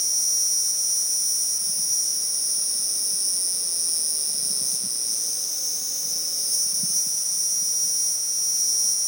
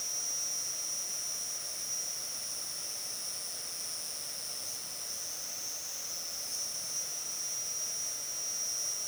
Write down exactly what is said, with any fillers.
(no speech)